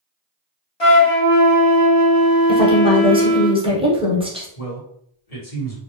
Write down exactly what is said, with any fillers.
If I can buy those who can use their influence just... Well, it seems